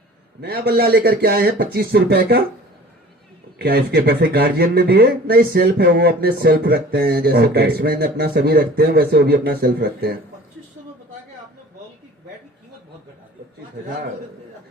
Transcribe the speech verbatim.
नया बल्ला लेकर के आए हैं पच्चीस सौ रुपए का। क्या इसके पैसे गार्जियन ने दिए? नहीं, सेल्फ है, वो अपने सेल्फ रखते हैं, जैसे बैट्समैन अपना सभी रखते हैं वैसे वो भी अपना सेल्फ रखते हैं। पच्चीस सौ में बता के आपने बॉल की बैट की कीमत बहुत घटा दी, पच्चीस हजार।